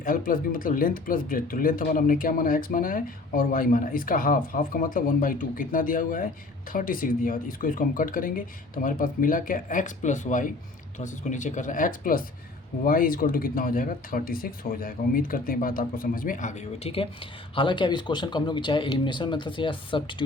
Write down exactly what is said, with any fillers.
L plus B मतलब length plus breadth, तो length हमारा हमने क्या माना, एक्स माना है और वाई माना। इसका हाफ, हाफ का मतलब वन बाई टू, कितना दिया हुआ है, थर्टी सिक्स दिया हुआ है। इसको इसको हम कट करेंगे तो हमारे पास मिला क्या, एक्स प्लस वाई, थोड़ा सा इसको नीचे कर रहे हैं, x plus Y is equal to कितना हो जाएगा, थर्टी सिक्स हो जाएगा। उम्मीद करते हैं बात आपको समझ में आ गई होगी, ठीक है। हालांकि अब इस क्वेश्चन को हम लोग चाहे एलिमिनेशन मेथड से या सब्स्टिट्यूशन